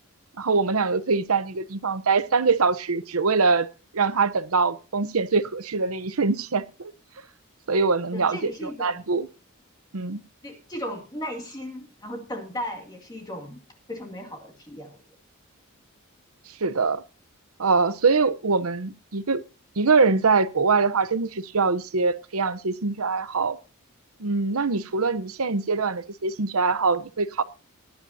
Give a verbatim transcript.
然后我们两个可以在那个地方待三个小时，只为了让他等到锋线最合适的那一瞬间。所以我能了解这种难度。嗯，这这种耐心，然后等待，也是一种非常美好的体验。我觉得是的，呃，所以我们一个一个人在国外的话，真的是需要一些培养一些兴趣爱好。嗯，那你除了你现阶段的这些兴趣爱好，你会考